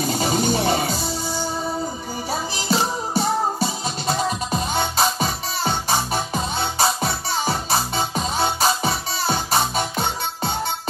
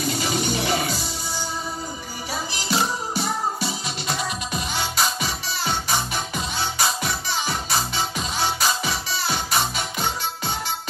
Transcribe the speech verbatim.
(no speech)